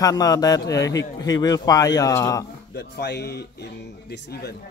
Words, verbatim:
That uh, he he will fight. Uh, that fight in this event.